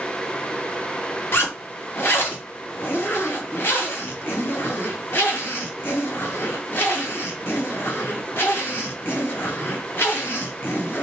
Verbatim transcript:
(no speech)